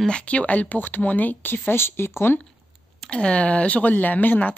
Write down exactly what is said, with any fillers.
نحكيو على البورتموني كيفاش يكون شغل مغناطيسي